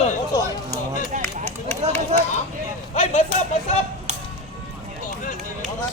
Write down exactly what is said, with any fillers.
เฮ้ยเหมือนซับเหมือนซับ